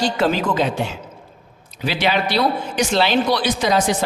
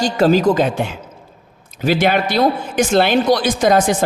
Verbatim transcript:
की कमी को कहते हैं। विद्यार्थियों, इस लाइन को इस तरह से